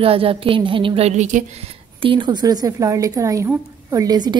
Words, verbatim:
आज आपके hand embroidery के तीन खूबसूरत से फ्लावर लेकर आई हूँ और लेजी